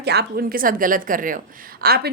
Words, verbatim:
कि आप उनके साथ गलत कर रहे हो, आप